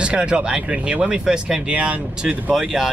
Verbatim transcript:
Just going to drop anchor in here. When we first came down to the boatyard,